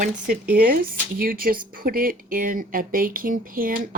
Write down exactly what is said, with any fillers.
Once it is, you just put it in a baking pan